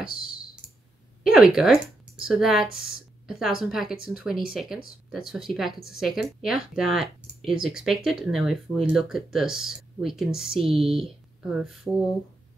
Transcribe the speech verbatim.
There we go. So that's a thousand packets in twenty seconds. That's fifty packets a second. Yeah, that is expected. And then if we look at this, we can see oh four